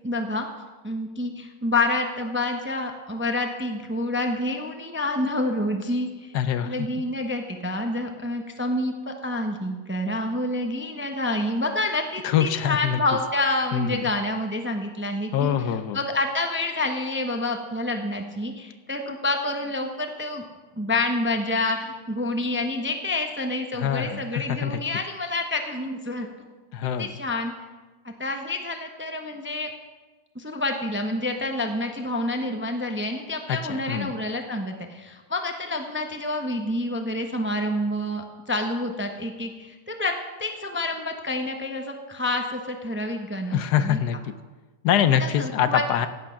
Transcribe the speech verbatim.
बघा अं, की "बारात बाजा वराती घोडा घेऊन या नवरोजी, अरे वाह! लगीन घटका ज अ, समीप आली, करा हो लगीन घाई." बघा ना, खूप किती छान. छान भाव नक्कीच. त्या म्हणजे हं. गाण्यामध्ये सांगितला आहे, हो, की हो, हो. "बघ आता वेळ झालेली आहे बाबा आपल्या लग्नाची, तर कृपा करून लवकर तो बँड बाजा, घोडी आणि जे काही आहे सनई चौघडे हां. सगळे घेऊन या नक्कीच. आणि मला त्या घरी चल." किती हो. छान. आता हे झालं तर म्हणजे सुरुवातीला म्हणजे आता लग्नाची भावना निर्माण झाली आहे आणि ती आपल्या अच्छा. होणाऱ्या हं. नवऱ्याला सांगत आहे. मग आता लग्नाचे जेव्हा विधी वगैरे समारंभ चालू होतात एक-एक, तर प्रत्येक समारंभात काही ना काही असं खास असं ठराविक गाणं असतं, नाही का? नक्कीच. नाही, नाही. आता स नक्कीच. आता सुरुवात पहा